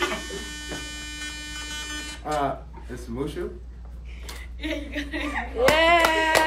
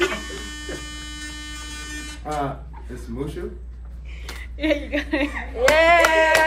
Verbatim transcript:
Uh, it's Mushu. Yeah, you got it. Yeah.